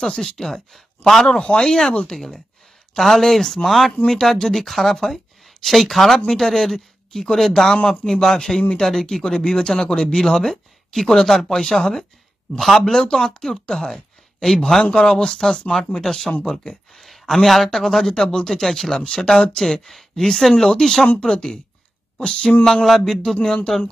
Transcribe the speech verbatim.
সমস্যা সৃষ্টি হয়, পারর হয়ই না বলতে গেলে। তাহলে স্মার্ট মিটার যদি খারাপ হয়, সেই খারাপ মিটারের কি করে দাম আপনি বা সেই মিটারের কি করে বিবেচনা করে বিল হবে, কি করে তার পয়সা হবে, ভাবলেও তো আঁতকে উঠতে হয়। এই ভয়ঙ্কর অবস্থা স্মার্ট মিটার সম্পর্কে। আমি আর একটা কথা যেটা বলতে চাইছিলাম সেটা হচ্ছে রিসেন্টলি অতি সম্প্রতি পশ্চিমবাংলা বিদ্যুৎ নিয়ন্ত্রণ